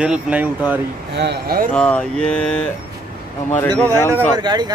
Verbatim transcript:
Help नहीं उठा रही। हाँ, ये हमारे निजाम साहब गाड़ी